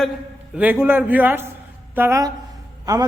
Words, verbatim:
regular viewers তারা